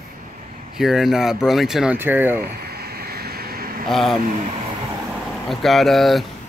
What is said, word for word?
here in uh, Burlington, Ontario. Um, I've got a